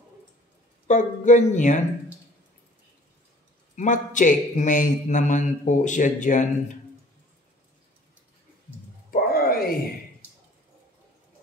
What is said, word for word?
Pag ganyan, ma-checkmate naman po siya dyan. Bye!